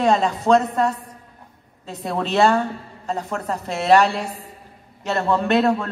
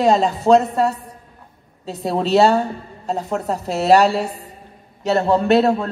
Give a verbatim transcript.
a las fuerzas de seguridad, a las fuerzas federales y a los bomberos voluntarios